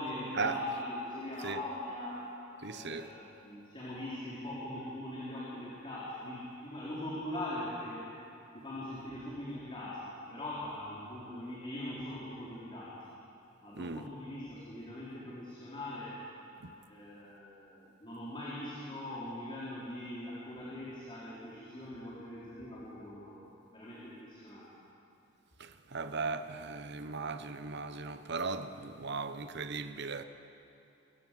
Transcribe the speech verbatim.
Ah, sì, sì, sì. Ehm, siamo visti un po' come il fumo negli occhi del cast, quindi no, lo uso plurale perché ti fanno sentire subito il cast, però da un punto di vi- e io non sono tutore di cast, ma da un Mm. punto di vista squisitamente professionale eh, non ho mai visto un livello di accuratezza e precisione organizzativa come quello loro, veramente impressionante. Eh beh, eh, immagino, immagino, però wow, incredibile.